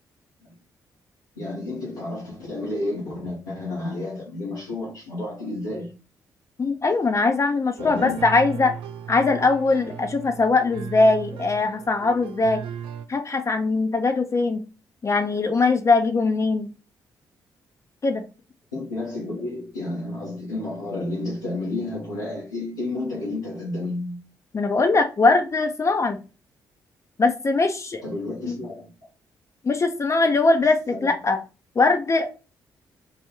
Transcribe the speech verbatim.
يعني أنتِ بتعرفي تعملي إيه بناءً عليها تعملي مشروع، مش موضوع هتيجي إزاي. إمم، أيوه ما أنا عايزة أعمل مشروع بس فاهماني؟ عايزة عايزة الأول أشوف هاسوّق له إزاي، آآ هاسعّره إزاي، هابحث عن منتجاته فين، يعني القماش ده أجيبه منين، كده. أنتِ نفسِك قولي لي يعني أنا قصدي إيه المهارة اللي أنتِ بتعمليها بناءً إيه إيه المنتج اللي أنتِ هتقدّميه؟ ما أنا باقول لك ورد صناعي، بس مش طب الورد الصناعي مش الصناعي اللي هو البلاستيك لأ، ورد